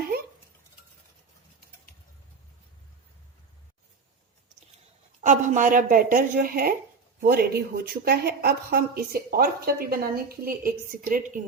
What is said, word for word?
है। अब हमारा बैटर जो है वो रेडी हो चुका है। अब हम इसे और फ्लफी बनाने के लिए एक सीक्रेट